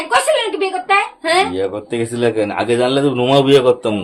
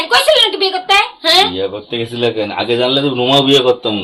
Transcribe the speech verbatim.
কইছিলেন কি বিয়ে করতে? হ্যাঁ বিয়ে করতে গেছিলে কেন? আগে জানলে তো রুমা বিয়ে করতাম।